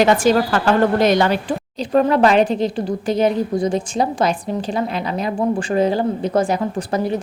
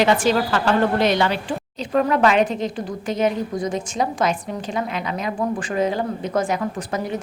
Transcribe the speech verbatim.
কাছে এবার ফাঁকা হলো বলে এলাম একটু। এরপর আমরা বাইরে থেকে একটু দূর থেকে আর কি পুজো দেখছিলাম। তো আইসক্রিম খেলাম অ্যান্ড আমি আর বোন বসে রয়ে গেলাম, বিকজ এখন পুষ্পাঞ্জলি